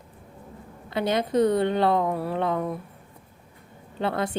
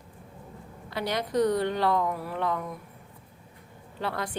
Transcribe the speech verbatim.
อันนี้คือลองลองลองเอาสี